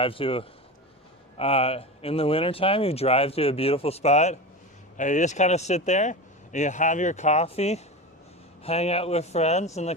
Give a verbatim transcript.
drive to uh, in the wintertime, you drive to a beautiful spot and you just kind of sit there and you have your coffee, hang out with friends in the